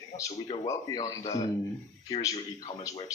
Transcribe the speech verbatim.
So we go well beyond uh, mm. here's your e-commerce website.